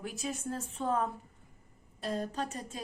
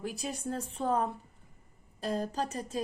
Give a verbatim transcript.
İçerisine soğan, e, patates,